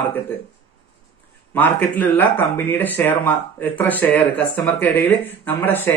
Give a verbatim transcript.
Market. മാർക്കറ്റിലുള്ള കമ്പനിയുടെ share എത്ര share കസ്റ്റമർക്ക് ഇടയിൽ നമ്മുടെ ഷെയർ